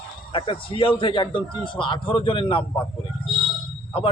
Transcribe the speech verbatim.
একটা সিরিয়াল থেকে একদম তিনশো আঠারো জনের নাম বাদ করে আবার